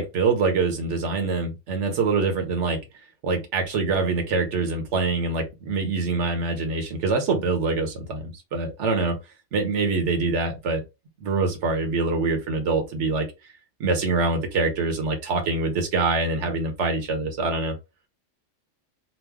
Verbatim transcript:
build Legos and design them, and that's a little different than like like actually grabbing the characters and playing and like ma- using my imagination. Because I still build Legos sometimes, but I don't know. May- maybe they do that, but for the most part, it'd be a little weird for an adult to be like messing around with the characters and like talking with this guy and then having them fight each other. So I don't know.